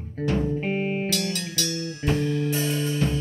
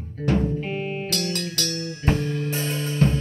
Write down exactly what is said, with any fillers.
(no speech)